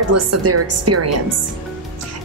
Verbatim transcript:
regardless of their experience.